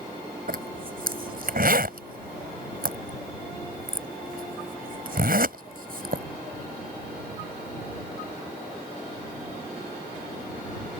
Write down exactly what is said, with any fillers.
(no speech)